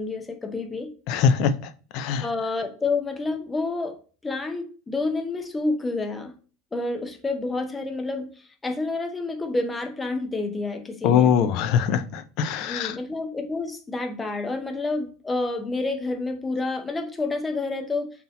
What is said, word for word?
दूँगी उसे कभी भी। अ, तो मतलब वो प्लांट दो दिन में सूख गया और उसपे बहुत सारी मतलब ऐसा लग रहा था कि मेरे को बीमार प्लांट दे दिया है किसी ने। ओह! जी, मतलब इट वाज़ दैट बैड और मतलब अ, मेरे घर में पूरा मतलब छोटा-सा घर है तो